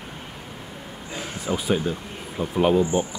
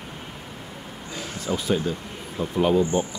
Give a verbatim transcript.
It's outside the flower box.